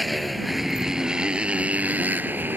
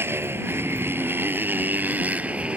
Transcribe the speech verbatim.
(no speech)